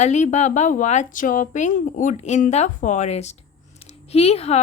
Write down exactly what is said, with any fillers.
Ali Baba was chopping wood in the forest. He heard